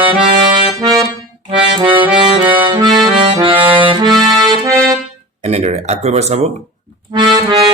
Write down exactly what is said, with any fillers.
এনেদৰে আকৌ এবাৰ চাব।